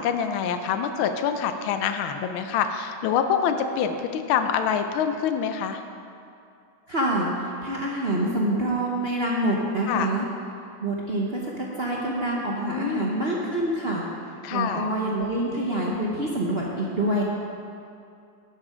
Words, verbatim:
กันยังไงอะคะเมื่อเกิดช่วงขาดแคลนอาหารแบบเนี้ยค่ะหรือว่าพวกมันจะเปลี่ยนพฤติกรรมอะไรเพิ่มขึ้นไหมคะค่ะถ้าอาหารสำรองในรังหมดนะค่ะคะมดเองก็จะกระจายกำลังออกอืหาอาหารมมากขึ้นค่ะแล้วค่ะก็ยังเร่งขยายพื้นที่สำรวจอีกด้วย